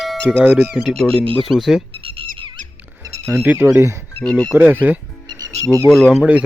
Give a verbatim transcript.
કે આવી રીતની ટીટોડીને બસવું છે અને ટીટોડી ઓલું કરે છે બહુ બોલવા મળી છે